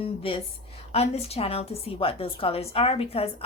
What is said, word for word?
this on this channel to see what those colors are, because